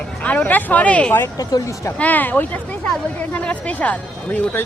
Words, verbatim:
আর ওটা সরে আরেকটা চল্লিশ টাকা। হ্যাঁ ওইটা স্পেশাল, বলছে এখানকার স্পেশাল। আমি ওটাই